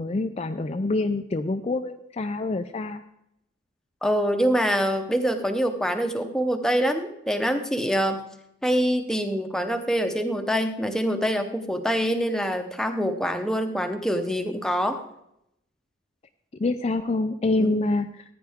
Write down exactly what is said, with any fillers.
Ấy, toàn ở Long Biên, tiểu vương quốc ấy, xa ơi là xa. Ờ, nhưng mà bây giờ có nhiều quán ở chỗ khu Hồ Tây lắm, đẹp lắm chị. ờ, Hay tìm quán cà phê ở trên Hồ Tây, mà trên Hồ Tây là khu phố Tây ấy, nên là tha hồ quán luôn, quán kiểu gì cũng có. Chị biết sao không? Ừ. Em à,